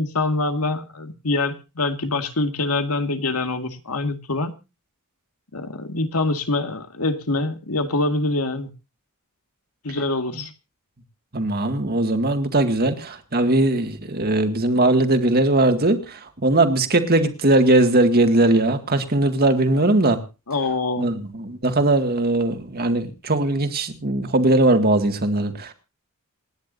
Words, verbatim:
insanlarla, diğer belki başka ülkelerden de gelen olur aynı tura. Bir tanışma, etme yapılabilir yani. Güzel olur. Tamam, o zaman bu da güzel. Ya bir e, bizim mahallede birileri vardı. Onlar bisikletle gittiler, gezdiler, geldiler ya. Kaç gün durdular bilmiyorum da. Oo, Ne kadar e, yani çok ilginç hobileri var bazı insanların.